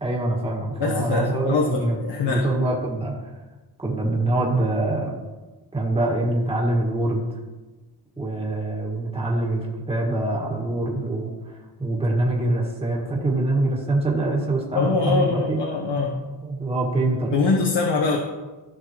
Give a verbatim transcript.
ايوه انا فاهمك. بس انا عايز اقول لك فخلاص بقى ان في احنا. كورسات بقى كنا كنا بنقعد، كان بقى ايه، بنتعلم الوورد و- ونتعلم الكتابة على الوورد و- وبرنامج الرسام. فاكر برنامج الرسام؟ صدق لسه اه بستعمله لحد اه دلوقتي، اه اه اللي هو بينتر. ويندوز سبعة بقى.